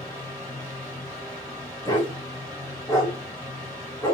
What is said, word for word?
(no speech)